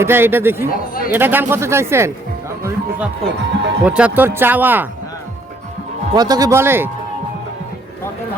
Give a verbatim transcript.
এটা এটা দেখি, এটা দাম কত চাইছেন? পঁচাত্তর চাওয়া, কত কি বলে?